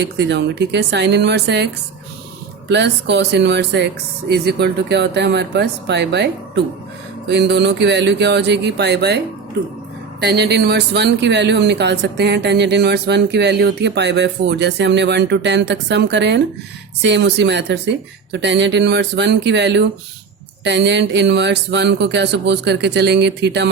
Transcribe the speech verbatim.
देखते जाऊंगी, ठीक है। Sine inverse x plus cos inverse x is equal to क्या होता है हमारे पास पाई बाय टू। तो इन दोनों की वैल्यू क्या हो जाएगी pi by two. Tangent inverse one की वैल्यू हम निकाल सकते हैं। टेंजेंट इनवर्स वन की वैल्यू होती है पाई बाय फोर। जैसे हमने वन टू टेन तक सम करे हैं ना, सेम उसी मेथड से। तो टेंजेंट इनवर्स वन की वैल्यू, टेंजेंट इनवर्स वन को क्या सपोज करके चलेंगे, थीटा